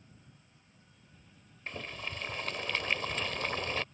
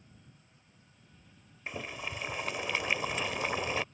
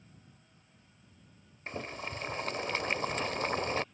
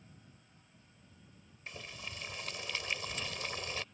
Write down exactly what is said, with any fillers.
(no speech)